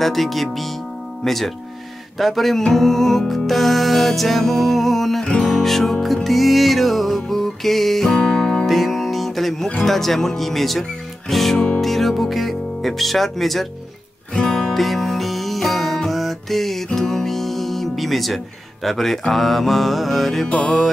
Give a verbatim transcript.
তাতে গিয়ে B major, তারপরে মুক্তা যেমন শক্তির বুকে তেমনি, তাহলে মুক্তা যেমন ই মেজর, শক্তির বুকে এফ শার্প মেজর, তেমনি আমাতে তুমি বি মেজর, তারপরে আমার